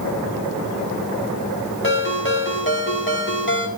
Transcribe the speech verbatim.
(no speech)